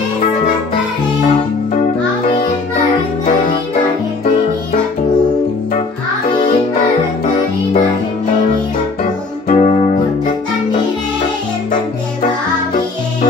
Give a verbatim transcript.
(no speech)